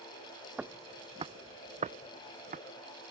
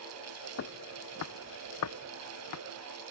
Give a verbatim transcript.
(no speech)